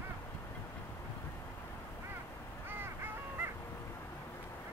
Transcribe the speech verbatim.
(no speech)